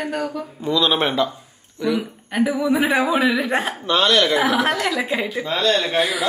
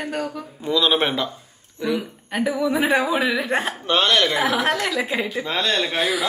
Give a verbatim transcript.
മൂന്നെണ്ണം വേണ്ട, രണ്ട് മൂന്നെണ്ണം നാലേ ഇലക്കായിട്ട് നാലേ ഇലക്കായിട്ട്